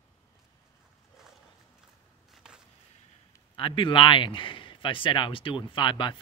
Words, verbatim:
I'd be lying if I said I was doing five by five.